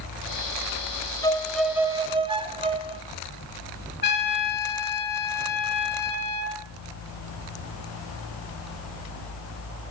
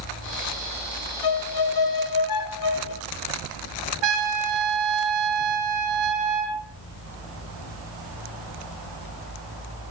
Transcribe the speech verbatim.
(no speech)